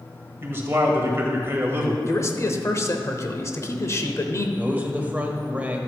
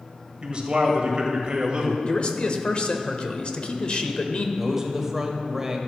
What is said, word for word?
He was glad that he could repay a little. Eurystheus first sent Hercules to keep his sheep at Nîmes. Those in the front rank